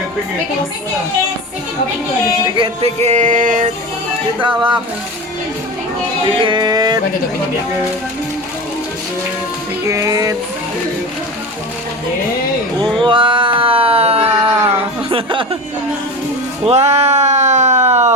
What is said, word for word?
Pikit, pikit. Kita wak. Pikit. Pikit. Wow. Wow.